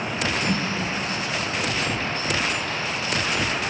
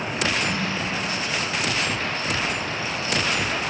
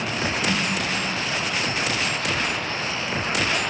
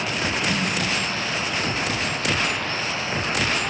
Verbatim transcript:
(no speech)